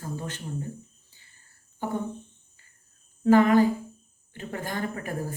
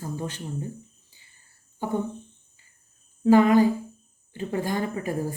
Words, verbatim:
സന്തോഷമുണ്ട്. അപ്പം നാളെ ഒരു പ്രധാനപ്പെട്ട ദിവസം